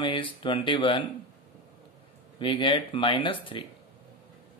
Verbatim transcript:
is twenty-one, we get minus three.